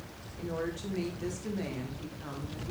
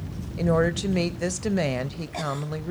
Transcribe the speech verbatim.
In order to meet this demand, he commonly